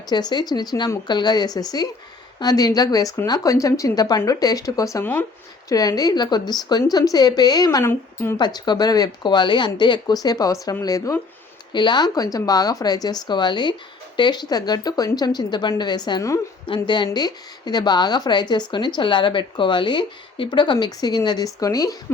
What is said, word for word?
చేసి చిన్న చిన్న ముక్కలుగా చేసేసి దీంట్లోకి వేసుకున్నా. కొంచెం చింతపండు టేస్ట్ కోసము చూడండి, ఇట్లా కొద్ది కొంచెం సేపే మనం పచ్చి కొబ్బరి వేపుకోవాలి, అంతే, ఎక్కువసేపు అవసరం లేదు. ఇలా కొంచెం బాగా ఫ్రై చేసుకోవాలి. టేస్ట్ తగ్గట్టు కొంచెం చింతపండు వేసాను, అంతే అండి. ఇది బాగా ఫ్రై చేసుకొని చల్లారబెట్టుకోవాలి. ఇప్పుడు ఒక మిక్సీ గిన్నె తీసుకొని